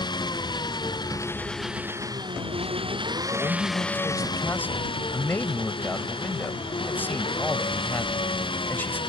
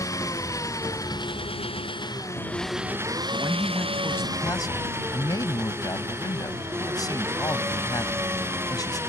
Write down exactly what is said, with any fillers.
When he went towards the castle, a maiden looked out of the window and had seen all that had happened, and she